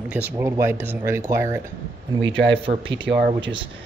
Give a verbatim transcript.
because Worldwide doesn't really require it. When we drive for P T R, which is